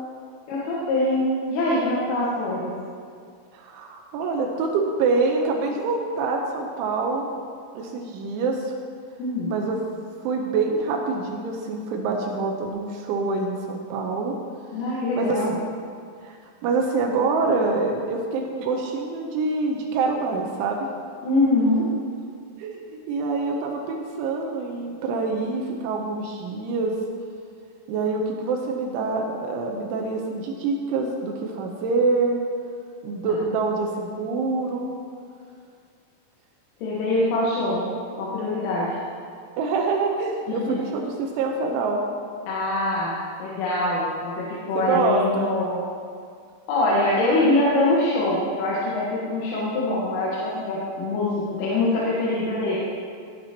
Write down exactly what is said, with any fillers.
Eu tô bem. E aí, como é que estão as coisas? Olha, tudo bem. Acabei de voltar de São Paulo esses dias, mas Hum. eu fui bem rapidinho, assim, fui bate e volta num show aí em São Paulo. Ah, que Mas legal. assim, mas assim, agora eu fiquei com gostinho de, de quero mais, sabe? Uhum. E aí eu tava pensando em ir pra aí, ficar alguns dias. E aí o que que você me dá, eh, me daria assim, de dicas do que fazer, do, da onde é seguro? Você veio qual show? Qual prioridade? Eu fui no show do Sistema Federal. Ah, legal. Você ficou Você ali gosta? no. Olha, eu iria pelo show. Eu acho que vai ser um show muito bom. Eu acho que assim, eu mus- tem música preferida dele.